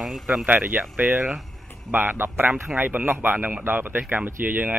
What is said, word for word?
ត្រឹមតែរយៈពេលបាទដប់ប្រាំថ្ងៃប៉ុណ្ណោះបាទនឹងមកដល់ប្រទេសកម្ពុជាយើង